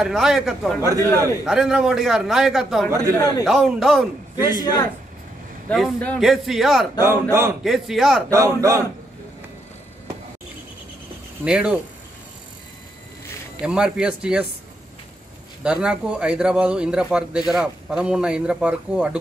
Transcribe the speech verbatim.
నాయకత్వం నరేంద్ర మోడీ గారి నాయకత్వం down down KCR down down KCR down down. నేడు ఎంఆర్పిఎస్టిఎస్ ధర్నాకు హైదరాబాదు ఇందిరా పార్క్ దగ్గర పదమూడున ఇందిరా పార్కు అడ్డు